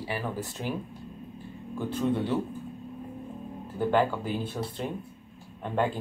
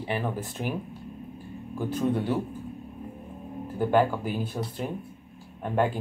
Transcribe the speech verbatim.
end of the string, go through the loop to the back of the initial string and back in